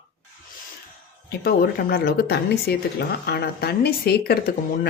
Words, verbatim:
இப்போ ஒரு டம்ளர் அளவுக்கு தண்ணி சேர்த்துக்கலாம். ஆனால் தண்ணி சேர்க்கறதுக்கு முன்னாடி